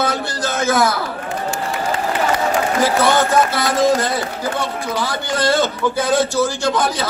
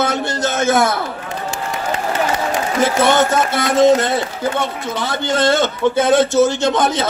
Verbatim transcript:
मिल जाएगा। ये कौन सा कानून है कि वो चुरा भी रहे हो वो कह रहे चोरी के माल